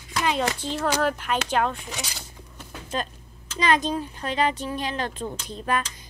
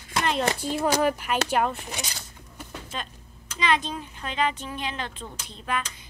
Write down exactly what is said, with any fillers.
那有机会会拍教学。对，那今回到今天的主题吧。